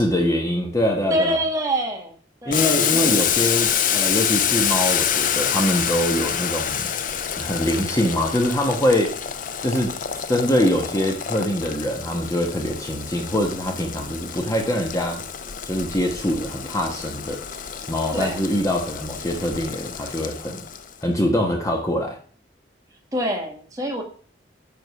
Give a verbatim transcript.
的原因，对啊对啊对啊。对对对。因为因为有些呃，尤其是猫，我觉得它们都有那种很灵性嘛，就是他们会就是针对有些特定的人，他们就会特别亲近，或者是他平常就是不太跟人家就是接触的，很怕生的猫，但是遇到可能某些特定的人，他就会很很主动的靠过来。对，所以我